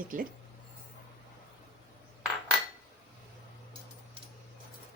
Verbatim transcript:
Ekledim.